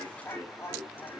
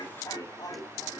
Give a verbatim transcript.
(no speech)